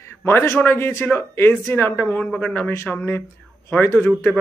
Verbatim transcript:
মাঝে শোনা গিয়েছিল এসজি নামটা মোহনবাগান নামের সামনে হয়তো জুড়তে পারে।